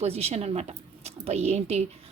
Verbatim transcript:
Position అనమాట. అబ్బా ఏంటి